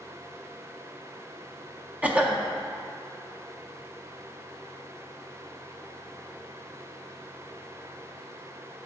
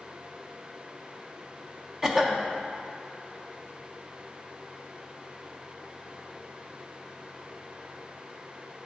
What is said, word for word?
(no speech)